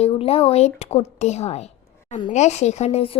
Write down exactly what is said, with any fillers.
এগুলো ওয়েট করতে হয়। আমরা সেখানে